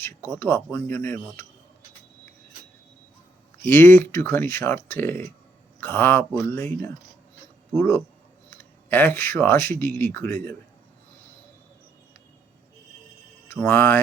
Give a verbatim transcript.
সে কত আপনজনের মতো। একটুখানি স্বার্থে ঘা পড়লেই না পুরো একশো আশি ডিগ্রি ঘুরে যাবে। তোমায়